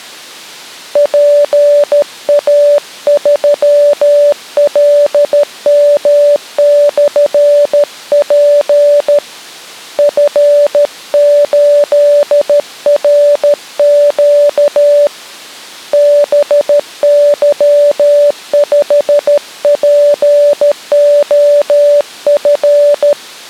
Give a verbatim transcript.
(no speech)